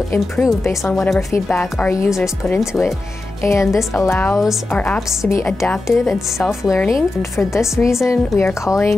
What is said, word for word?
improve based on whatever feedback our users put into it. And this allows our apps to be adaptive and self-learning. And for this reason, we are calling